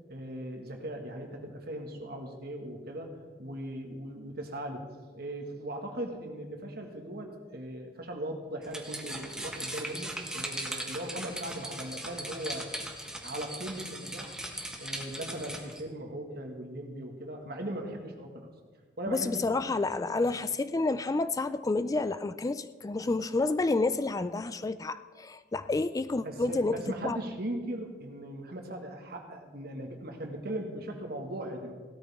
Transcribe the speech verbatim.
ذكاء، يعني انت تبقى فاهم السوق عاوز ايه وكده وتسعى له. واعتقد ان اللي فشل في دوت فشل واضح، يعني كل اللي هو محمد سعد لما كان هو على قمه النجاح مثلا في فيلم عوكل والليمبي وكده، مع اني ما بحبش عوكل اصلا. بص بصراحه لا لا انا حسيت ان محمد سعد كوميديا لا ما كانتش مش مش مناسبه للناس اللي عندها شويه عقل. لا ايه ايه كوميديا ان انت تطلع. بس ما حدش ينكر ان محمد سعد حقق، ما احنا بنتكلم بشكل موضوعي.